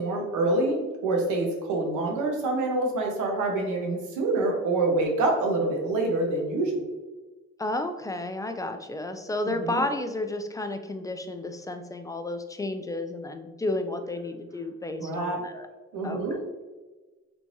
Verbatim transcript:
warm early or stays cold longer, some animals might start hibernating sooner or wake up a little bit later than usual. Okay, I gotcha. So their Mhm. bodies are just kind of conditioned to sensing all those changes and then doing what they need to do based on Right. that. Okay. Mhm.